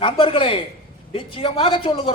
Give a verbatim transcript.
நண்பர்களே, நிச்சயமாக சொல்லுகிறோம்.